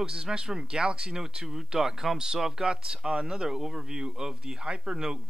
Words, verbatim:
Folks, this is Max from Galaxy Note two root dot com. So I've got uh, another overview of the HyperNote